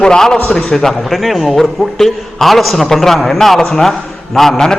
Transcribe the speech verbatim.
ஒரு ஆலோசனை செய்தாங்க. உடனே இவங்க ஒரு கூப்பிட்டு ஆலோசனை பண்றாங்க. என்ன ஆலோசனை? நான் நினை